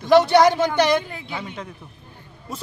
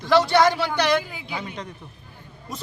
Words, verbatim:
लव जिहाद म्हणतायत. दहा मिनिटात येतो.